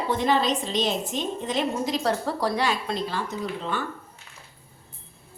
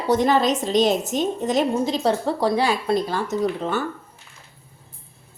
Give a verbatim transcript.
புதினா rice ready ஆயிடுச்சு. இதிலே முந்திரி பருப்பு கொஞ்சம் ஆட் பண்ணிக்கலாம், தூவி விட்டுக்கலாம்.